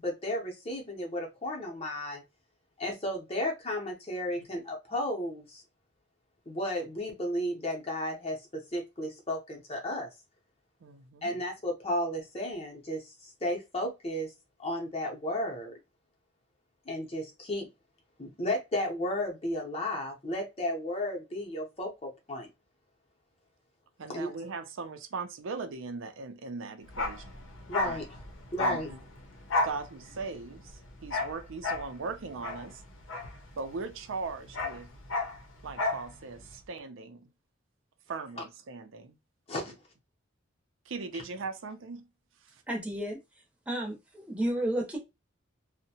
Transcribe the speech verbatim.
but they're receiving it with a carnal mind. And so their commentary can oppose what we believe that God has specifically spoken to us. Mm-hmm. And that's what Paul is saying. Just stay focused on that word and just keep, let that word be alive. Let that word be your focal point. And now we have some responsibility in that in, in that equation. Right. Right. God who saves, He's work He's the one working on us, but we're charged with, like Paul says, standing, firmly standing. Kitty, did you have something? I did. Um, you were looking